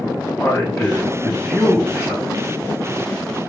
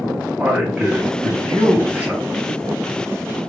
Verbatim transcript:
I did. Did you, Sam?